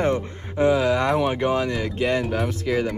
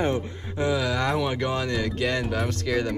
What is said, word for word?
Oh, uh, I want to go on it again, but I'm scared that